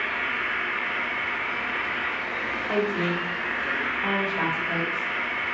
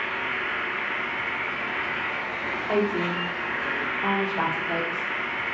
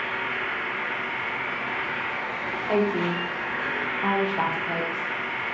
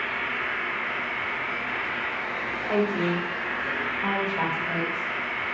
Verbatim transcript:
eighteen. Irish batter cakes.